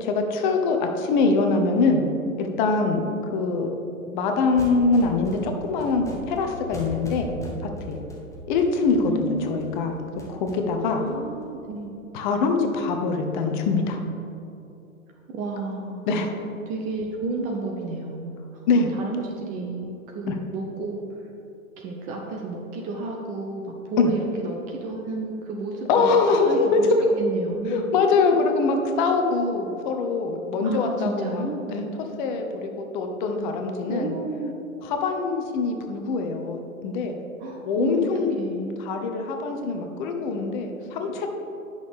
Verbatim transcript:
제가 출근 아침에 일어나면은 일단 그 마당은 아닌데 조그마한 그 테라스가 있는데 아파트에 일 층이거든요 저희가. 그래서 거기다가 다람쥐 밥을 일단 줍니다. 와. 네. 되게 좋은 방법이네요. 네. 다람쥐들이 그걸 먹고 이렇게 그 앞에서 먹기도 하고 막 볼에 응. 이렇게 넣기도 하는 그 모습이 어 아이가 보고 맞아요. 싶겠네요. 맞아요. 그리고 막 싸우고 서로 먼저 아 왔다고 막 진짜요? 네 텃세 부리고 또 어떤 다람쥐는 오. 하반신이 불구예요. 근데 엄청 어떡해. 다리를 하반신을 막 끌고 오는데 상체